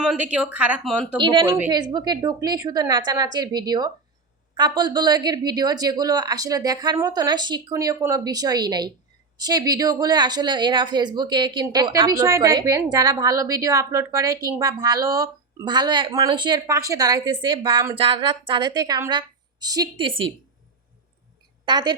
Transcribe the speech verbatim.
সম্বন্ধে কেউ খারাপ মন্তব্য করবে। ইদানিং ফেসবুকে ঢুকলেই শুধু নাচানাচির ভিডিও, কাপল ব্লগের ভিডিও, যেগুলো আসলে দেখার মতো না, শিক্ষণীয় কোনো বিষয়ই নাই। সেই ভিডিওগুলো আসলে এরা ফেসবুকে কিন্তু একটা বিষয় দেখবেন, যারা ভালো ভিডিও আপলোড করে কিংবা ভালো ভালো মানুষের পাশে দাঁড়াইতেছে বা যারা যাদের থেকে আমরা শিখতেছি, তাদের